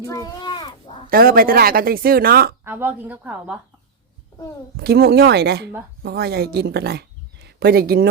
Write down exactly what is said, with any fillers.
อยู่เออไปตลาดกันจังซื้อเนาะเอาบ่กินกับข้าวบ่กินหมูย่อยได้บ่ค่อยอยากกินปานใดเพิ่นจะกิน